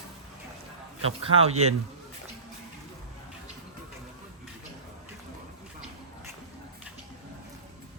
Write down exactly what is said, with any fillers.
กับข้าวเย็น